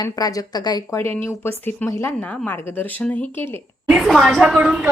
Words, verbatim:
प्राजक्ता गायकवाड यांनी उपस्थित महिलांना मार्गदर्शनही केले. माझ्याकडून